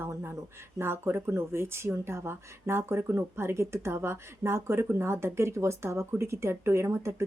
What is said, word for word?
ఉన్నాను. నా కొరకు నువ్వు వేచి ఉంటావా? నా కొరకు నువ్వు పరిగెత్తుతావా? నా కొరకు నా దగ్గరికి వస్తావా? కుడికి తట్టు, ఎడమ తట్టు